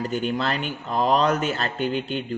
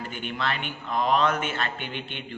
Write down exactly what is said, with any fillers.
the remaining all the activity